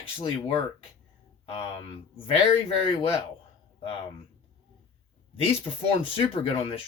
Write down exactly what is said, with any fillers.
actually work um, very, very well. Um, these perform super good on this